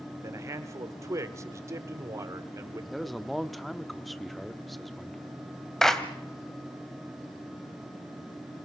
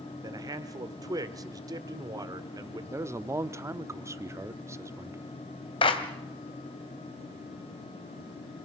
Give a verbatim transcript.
Then a handful of twigs is dipped in water and with... That was a long time ago, sweetheart, says Wendy.